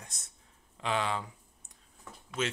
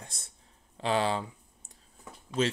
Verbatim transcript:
Um, with